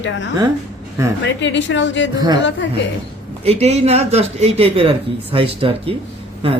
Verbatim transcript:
এটা না হ্যাঁ হ্যাঁ মানে ট্র্যাডিশনাল যে দুধগুলো থাকে এইটাই না জাস্ট এই টাইপের আর কি সাইজটা আর কি হ্যাঁ